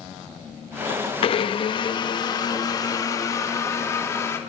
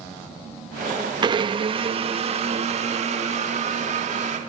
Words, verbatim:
(no speech)